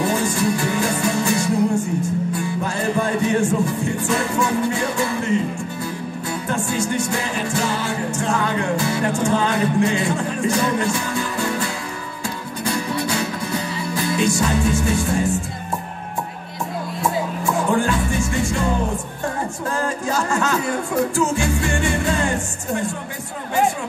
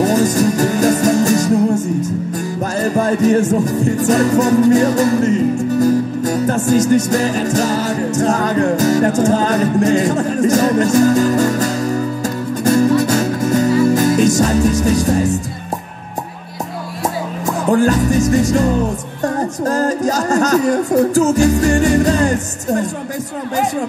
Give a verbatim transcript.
Und es tut weh, dass man dich nur sieht, weil bei dir so viel Zeug von mir rumliegt, dass ich nicht mehr ertrage, trage, ertrage, nee, ich auch nicht. Ich halt dich nicht fest und lass dich nicht los. Äh, ja, du gibst mir den Rest.